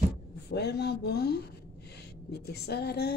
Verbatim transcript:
Vraiment bon. Mettez ça là-dedans.